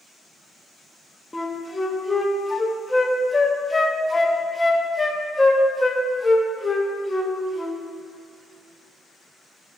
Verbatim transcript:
(no speech)